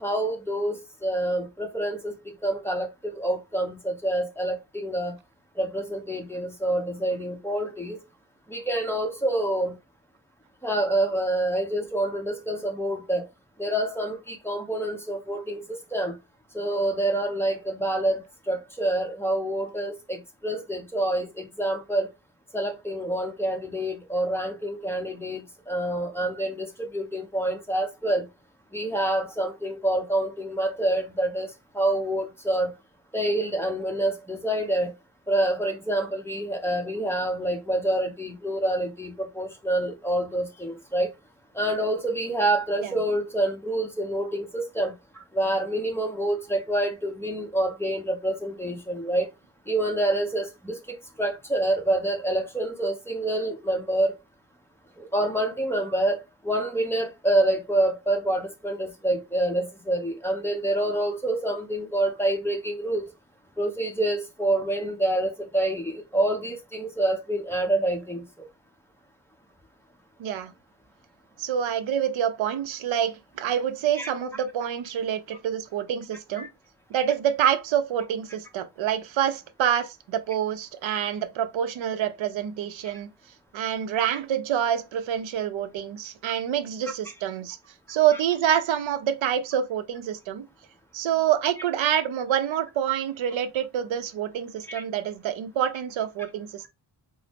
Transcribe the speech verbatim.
how those uh, preferences become collective outcomes, such as electing uh, representatives or deciding policies. We can also have, uh, uh, I just want to discuss about uh, there are some key components of voting system. So there are like a ballot structure, how voters express their choice. Example, selecting one candidate or ranking candidates uh, and then distributing points as well. We have something called counting method, that is how votes are tailed and winners decided. For, for example, we uh, we have like majority, plurality, proportional, all those things, right? And also we have Yeah. thresholds and rules in voting system, where minimum votes required to win or gain representation, right? Even there is a district structure, whether elections or single member or multi-member, one winner uh, like uh, per participant is like uh, necessary. And then there are also something called tie-breaking rules, procedures for when there is a tie. All these things has been added, I think so. Yeah. So I agree with your points. Like I would say some of the points related to this voting system. That is the types of voting system. Like first past the post and the proportional representation and ranked choice preferential votings and mixed systems. So these are some of the types of voting system. So I could add mo- one more point related to this voting system, that is the importance of voting system.